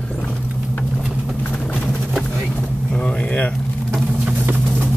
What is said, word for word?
Oh, yeah.